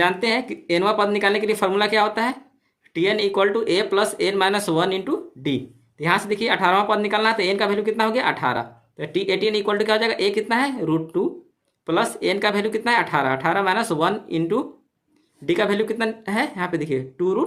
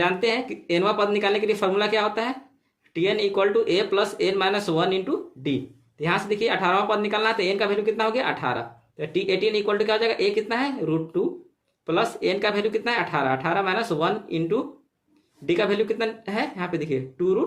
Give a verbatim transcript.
जानते हैं कि एनवा पद निकालने के लिए फॉर्मूला क्या होता है, T N equal to A plus N minus one into D. तो यहाँ से देखिए अठारहवां पद निकालना है तो एन का वैल्यू कितना हो गया अठारह, तो T A T N equal to क्या हो जाएगा, ए कितना है रूट टू प्लस एन का वैल्यू कितना है अठारह, अठारह माइनस वन इंटू डी का वैल्यू कितना है यहाँ पे देखिए टू रूट